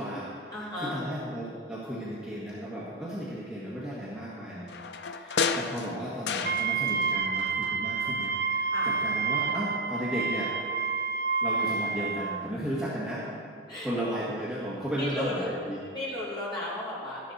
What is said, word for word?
อะฮคือตอะ นแรกเราเราคุยกันในเกมนะเราแบบก็สนิทกันในเกมเราไม่ได้อะไรมากมายหรอกแต่พอแบบว่าตอนหลังเรามาสนิทกันมาคุยกันมากขึ้นเนี่ยค่ะกลับกลายเป็นว่าอ้าวตอนเด็กๆเนี่ยเราอยู่จังหวัดเดียวกันแต่ไม่เคยรู้จักกันนะคนละวัยกันเลยครับผมเขาเป็นนี่รุ่นน้องลุ้นผมหลายปีนี่ลุ้นแล้วนะว่าแบบว่า